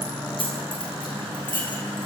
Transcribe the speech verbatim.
(no speech)